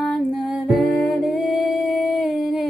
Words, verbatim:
on the